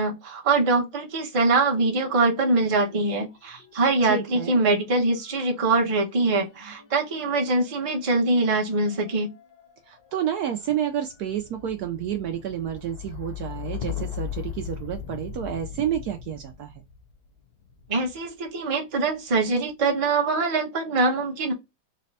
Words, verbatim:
और डॉक्टर की सलाह वीडियो कॉल पर मिल जाती है। हर ठीक यात्री है। की मेडिकल हिस्ट्री रिकॉर्ड रहती है ताकि इमरजेंसी में जल्दी इलाज मिल सके। तो ना ऐसे में अगर स्पेस में कोई गंभीर मेडिकल इमरजेंसी हो जाए, जैसे सर्जरी की जरूरत पड़े, तो ऐसे में क्या किया जाता है? ऐसी स्थिति में तुरंत सर्जरी करना वहां लगभग नामुमकिन